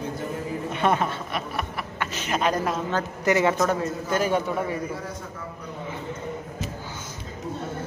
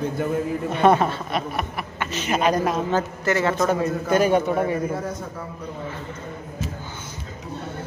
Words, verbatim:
अरे ना मैं तेरे घर थोड़ा भेज तेरे घर थोड़ा भेज रहा हूँ।